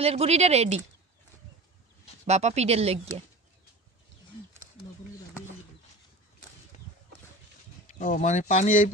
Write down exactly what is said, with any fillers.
চালের গুড়িটা রেডি বাপা পিঠের লেগে ও মানে পানি